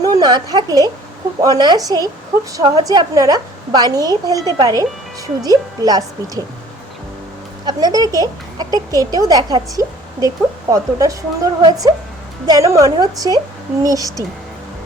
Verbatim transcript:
না থাকলে খুব অনায়াসেই খুব সহজে আপনারা বানিয়ে ফেলতে পারেন সুজির গ্লাস পিঠে। আপনাদেরকে একটা কেটেও দেখাচ্ছি, দেখুন কতটা সুন্দর হয়েছে, যেন মনে হচ্ছে মিষ্টি।